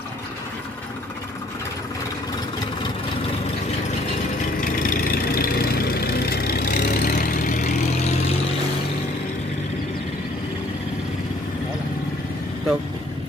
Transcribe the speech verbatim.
तो